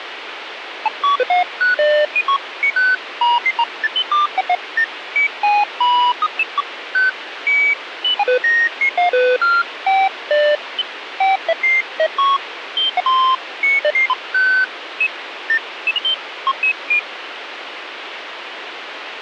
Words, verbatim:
(no speech)